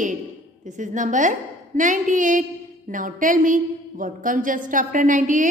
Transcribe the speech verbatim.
This is number ninety-eight. Now tell me, what comes just after ninety-eight?